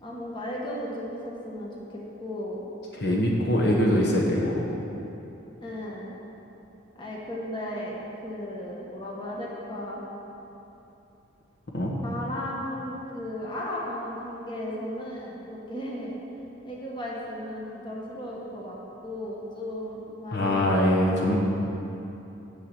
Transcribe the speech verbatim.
아, 뭔가 애교도 좀 있었으면 좋겠고. 재밌고 애교도 있어야 되고. 응. 아니, 근데, 그, 뭐라고 해야 될까. 어? 나랑 그 알아가는 관계에서는 그렇게 애교가 있으면 부담스러울 것 같고, 좀 아, 예, 좀, 말하기가,